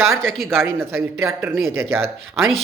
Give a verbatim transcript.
चार चाकी गाडी नसावी, ट्रॅक्टर नाही आहे त्याच्यात आणि